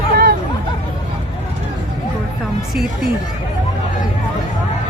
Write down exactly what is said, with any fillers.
Gotham City.